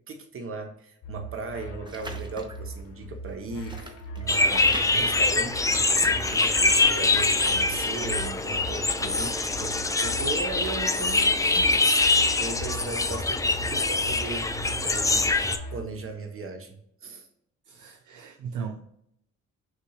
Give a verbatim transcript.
O que que tem lá? Uma praia, um lugar legal que você indica pra ir? Uma um restaurante que você indica que seja bom de conhecer, um ponto turístico? Porque aí eu não tenho dicas. Eu vou precisar de bastante dicas para poder planejar minha viagem. Então,